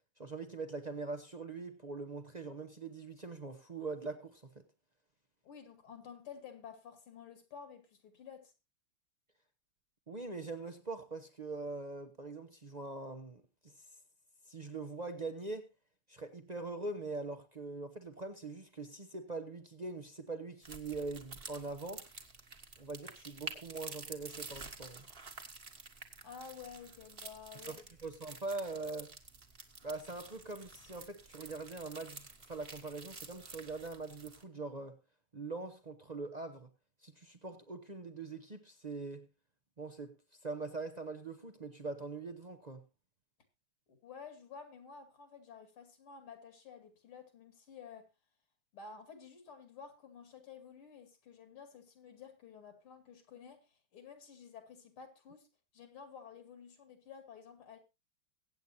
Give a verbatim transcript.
Genre, j'ai envie qu'ils mettent la caméra sur lui pour le montrer. Genre, même s'il est dix-huitième, je m'en fous euh, de la course en fait. Oui, donc en tant que tel, t'aimes pas forcément le sport, mais plus le pilote. Oui, mais j'aime le sport parce que, euh, par exemple, si je vois un- si je le vois gagner, je serais hyper heureux. Mais alors que, en fait, le problème, c'est juste que si c'est pas lui qui gagne ou si c'est pas lui qui est en avant, on va dire que je suis beaucoup moins intéressé par le sport. Ah ouais, ok, bah En ouais. fait, je ressens pas. euh, bah, c'est un peu comme si en fait tu regardais un match. Enfin, la comparaison, c'est comme si tu regardais un match de foot, genre euh, Lens contre le Havre. Si tu supportes aucune des deux équipes, c'est. Bon, c'est, c'est un- ça reste un match de foot, mais tu vas t'ennuyer devant, quoi. Ouais, je vois, mais moi après, en fait, j'arrive facilement à m'attacher à des pilotes, même si, euh, bah, en fait, j'ai juste envie de voir comment chacun évolue, et ce que j'aime bien, c'est aussi me dire qu'il y en a plein que je connais, et même si je les apprécie pas tous, j'aime bien voir l'évolution des pilotes, par exemple,